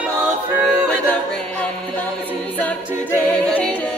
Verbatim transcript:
all through with the rain. Up to date.